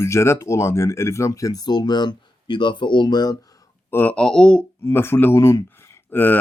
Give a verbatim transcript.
mücerret olan yani elif lam kendisi olmayan, idafe olmayan, o mef'ul lehunun